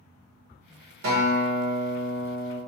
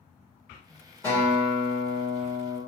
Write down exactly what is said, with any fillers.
(no speech)